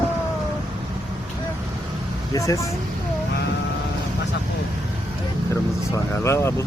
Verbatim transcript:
This is? Uh, Pasako. Kırmızı soğan galiba. Bu